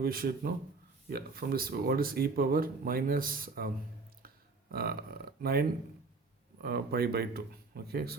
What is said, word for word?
we should know, yeah, from this, what is e power minus um, uh, nine uh, pi by two. Okay, so